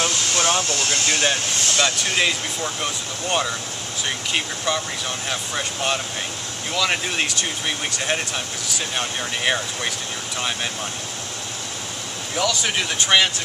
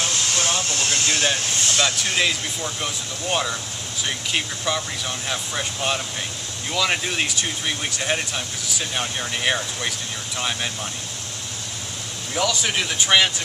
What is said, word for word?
put on, but we're going to do that about two days before it goes in the water, so you can keep your property zone and have fresh bottom paint. You want to do these two, three weeks ahead of time because it's sitting out here in the air. It's wasting your time and money. We also do the transit